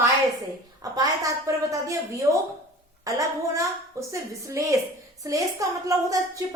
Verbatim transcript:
पाय से। अपाय तात्पर्य बता दिया वियोग, अलग होना, उससे विश्लेष। श्लेष का मतलब होता है चिपक